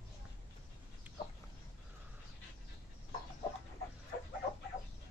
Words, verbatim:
(no speech)